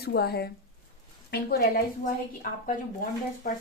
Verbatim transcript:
हुआ है, इनको रियलाइज हुआ है कि आपका जो बॉन्ड है इस पर्सन